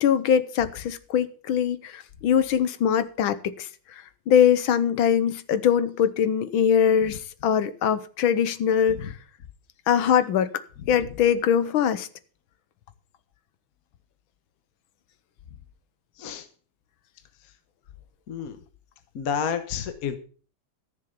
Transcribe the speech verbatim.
to get success quickly using smart tactics. They sometimes don't put in years or of traditional uh, hard work, yet they grow fast. Hmm. That's it.